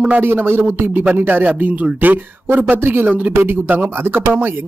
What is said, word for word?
முன்னாடி என்ன வைரமுத்து இப்படி பண்ணிட்டாரு அப்படின்னு சொல்லிட்டு ஒரு பத்திரிகையில வந்துட்டு பேட்டி கொடுத்தாங்க. அதுக்கப்புறமா